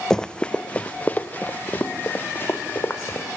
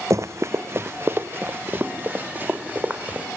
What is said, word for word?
(no speech)